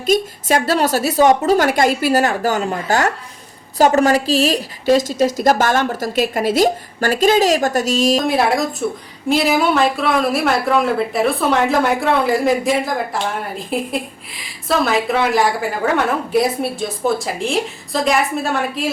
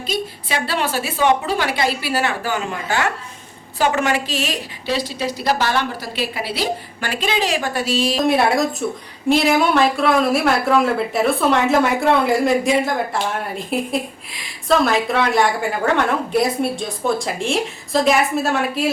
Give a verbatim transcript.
శబ్దం వస్తుంది. సో అప్పుడు మనకి అయిపోయిందని అర్థం అనమాట. సో అప్పుడు మనకి టేస్టీ టేస్టీగా బాలామృతం కేక్ అనేది మనకి రెడీ అయిపోతుంది. మీరు అడగొచ్చు, మీరేమో మైక్రోవన్ ఉంది మైక్రోవన్లో పెట్టారు, సో మా ఇంట్లో మైక్రోవన్ లేదు మేము దేంట్లో పెట్టాలా అని. సో మైక్రోవన్ లేకపోయినా కూడా మనం గ్యాస్ మీద చేసుకోవచ్చండి. సో గ్యాస్ మీద మనకి